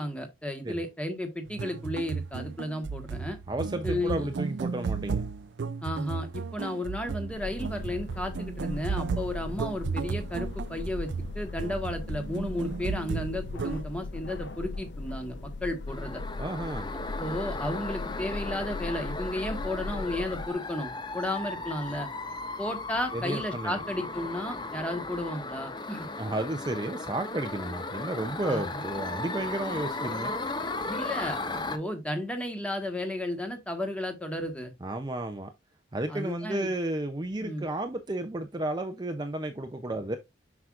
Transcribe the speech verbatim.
அங்க சரி. இதுலே ரயில்வே பெட்டிகளுக்குள்ளே இருக்கு. அதுக்குள்ள தான் போடுறேன். அவசரத்துக்கு கூட அப்படி தூக்கி போட்டுற மாட்டீங்க. ஆஹா. இப்போ நான் ஒரு நாள் வந்து ரயில் வரலைன்னு காத்துக்கிட்டு இருந்தேன். அப்போ ஒரு அம்மா ஒரு பெரிய கருப்பு பைய வச்சுக்கிட்டு தண்டவாளத்துல மூணு, மூணு பேர் அங்கங்க கூட்டம் கூட்டமா சேர்ந்து அத பொறுக்கிட்டு இருந்தாங்க. மக்கள் போடுறத. ஆஹா. அப்போ அவங்களுக்கு தேவையில்லாத வேலை. இவங்க ஏன் போடணும்? அவங்க ஏன் அத பொறுக்கணும்? போடாம இருக்கலாம்ல. போட்டா சரியா கையில சொன்னீங்க. ஷாக் அடிக்கும்னா யாராவது போடுவாங்களா? அது சரி. ஷாக் அடிக்கணுமா? என்ன ரொம்ப அதிபயங்கரமா யோசிக்கிறீங்க. இல்ல. இப்போ தண்டனை இல்லாத வேலைகள் தானே தவறுகளா தொடருது. ஆமா, ஆமா. அதுக்குன்னு வந்து அதுதான். உயிருக்கு ம். ஆபத்தை ஏற்படுத்துற அளவுக்கு தண்டனை குடுக்கக்கூடாது.